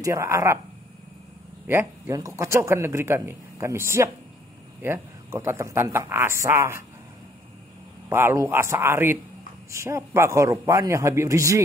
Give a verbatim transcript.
bicara Arab. Ya, jangan kau kacaukan negeri kami. Kami siap. Ya, kau tantang-tantang Asah, Palu, Asa Arit. Siapa kau rupanya Habib Rizik?